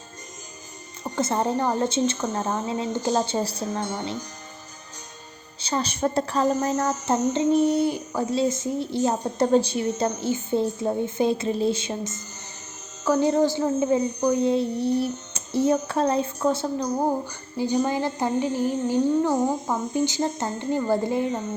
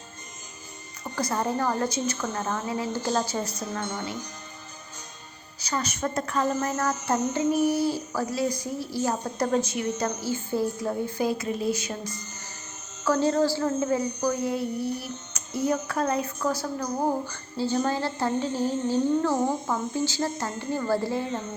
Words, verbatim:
ఒక్కసారైనా ఆలోచించుకున్నారా నేను ఎందుకు ఇలా చేస్తున్నాను అని? శాశ్వత కాలమైన తండ్రిని వదిలేసి ఈ అబద్ధపు జీవితం, ఈ ఫేక్ లవ్, ఈ ఫేక్ రిలేషన్స్, కొన్ని రోజులు ఉండి వెళ్ళిపోయే ఈ ఈ యొక్క లైఫ్ కోసం నువ్వు నిజమైన తండ్రిని, నిన్ను పంపించిన తండ్రిని వదిలేయడము